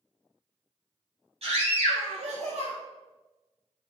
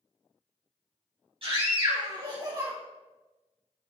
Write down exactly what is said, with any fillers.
(no speech)